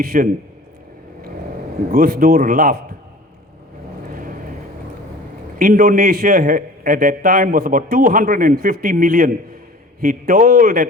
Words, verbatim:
Gus Dur laughed. Indonesia at that time was about two hundred fifty million. He told that